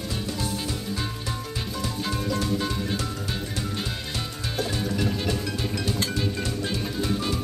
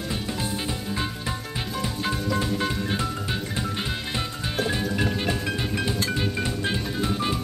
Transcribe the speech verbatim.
(no speech)